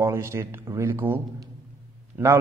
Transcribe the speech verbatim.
Polished it really cool. Now